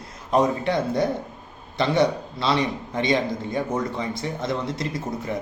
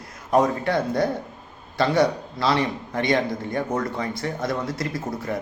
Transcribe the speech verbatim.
அவர்கிட்ட அந்த தங்க நாணயம் நிறையா இருந்தது இல்லையா, கோல்டு காயின்ஸு, அதை வந்து திருப்பி கொடுக்குறாரு.